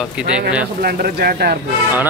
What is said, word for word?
बाकी देखने ब्लेंडर चाहे टायर